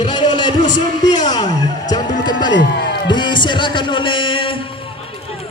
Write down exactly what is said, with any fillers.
Diraih oleh Dusun Dia. Jambul kembali. Diserahkan oleh